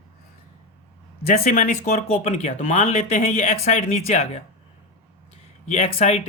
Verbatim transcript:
जैसे मैंने इस कोर को ओपन किया तो मान लेते हैं ये एक्साइड नीचे आ गया, ये एक्साइड